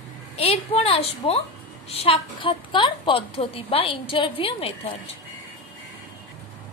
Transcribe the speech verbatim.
এরপর আসবো সাক্ষাৎকার পদ্ধতি বা ইন্টারভিউ মেথড।